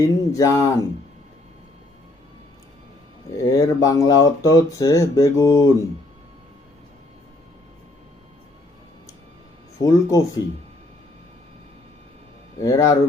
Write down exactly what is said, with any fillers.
ফিনজান, এর বাংলা অর্থ হচ্ছে বেগুন। ফুলকপি, এর আরবি